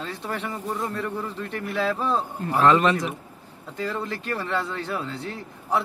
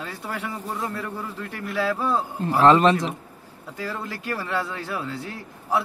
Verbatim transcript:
अनि तपाईसँग गोरु र मेरो गोरु दुईटै मिलाए पो हल भन्छ। त्यही भएर उसले के भनेर आज रहेछ भने चाहिँ